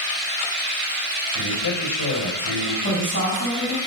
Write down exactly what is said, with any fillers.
Repeat the word.